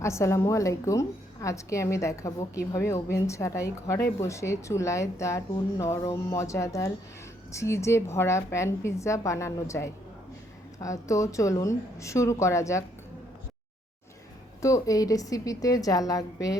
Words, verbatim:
আসসালামু আলাইকুম। আজকে আমি দেখাবো কিভাবে ওভেন ছাড়াই ঘরে বসে চুলায় দারুণ নরম মজাদার চিজে ভরা প্যান পিৎজা বানানো যায়। তো চলুন শুরু করা যাক। তো এই রেসিপিতে যা লাগবে